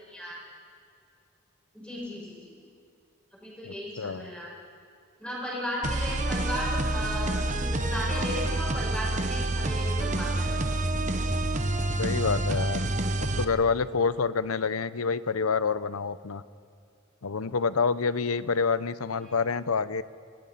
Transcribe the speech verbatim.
अच्छा। ना परिवार के लिए परिवार अ, सहारे ले रही हूँ, परिवार से नहीं खरीद कर पा रही हूँ। सही बात है यार। अब तो घर वाले फोर्स और करने लगे हैं कि भाई परिवार और बनाओ अपना। अब उनको बताओ कि अभी यही परिवार नहीं संभाल पा रहे हैं तो आगे